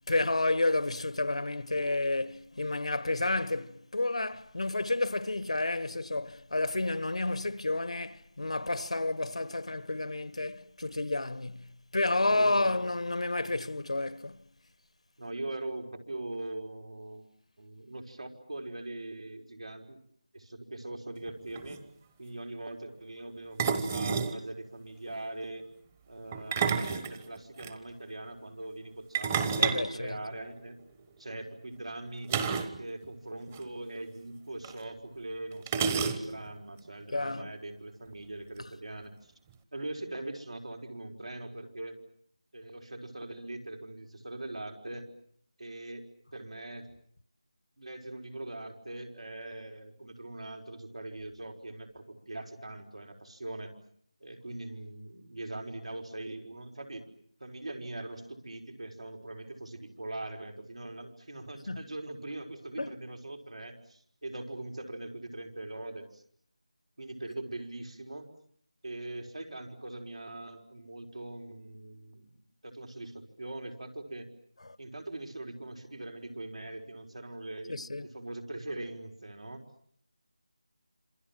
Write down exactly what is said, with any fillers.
però io l'ho vissuta veramente in maniera pesante, pur non facendo fatica, eh, nel senso, alla fine non ero un secchione, ma passavo abbastanza tranquillamente tutti gli anni, però non, non mi è mai piaciuto, ecco. No, io ero proprio uno sciocco a livelli giganti, e pensavo solo a divertirmi, quindi ogni volta che venivo bevo una serie familiare, eh, la classica mamma italiana quando vieni bocciato per creare, certo, quei drammi, eh, confronto è Edipo e Sofocle, non so il dramma, cioè il dramma è dentro le famiglie, le case italiane. All'università invece sono andato avanti come un treno, perché eh, ho scelto storia delle lettere con inizio storia dell'arte, e per me leggere un libro d'arte è come per un altro giocare ai videogiochi, a me proprio piace tanto, è una passione, e quindi gli esami li davo sei uno. Infatti famiglia mia erano stupiti, pensavano probabilmente fossi bipolare, perché fino, alla, fino al giorno prima questo qui prendeva solo tre e dopo comincia a prendere tutti i trenta lode, quindi periodo bellissimo. E sai che anche cosa mi ha molto mh, dato una soddisfazione? Il fatto che intanto venissero riconosciuti veramente i tuoi meriti, non c'erano le, sì, sì. le famose preferenze, no?